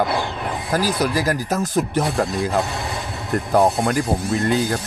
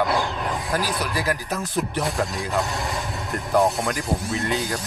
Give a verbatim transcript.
ท่านที่สนใจการติดตั้งสุดยอดแบบนี้ครับติดต่อเข้ามาที่ผมวิลลี่ครับ